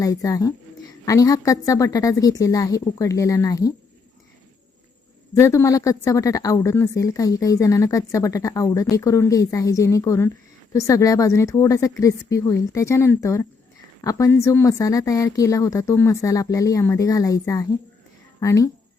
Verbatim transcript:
घालायचा आहे आणि हा कच्चा बटाटाच घेतलेला आहे, उकडलेला नाही। जर तुम्हाला कच्चा बटाटा आवडत नसेल, काही काही जणांना कच्चा बटाटा आवडत नाही, करून घ्यायचा आहे जेणेकरून तो सगळ्या बाजूने थोडासा क्रिस्पी होईल। त्याच्यानंतर आपण जो मसाला तयार केला होता तो मसाला आपल्याला यामध्ये घालायचा आहे आणि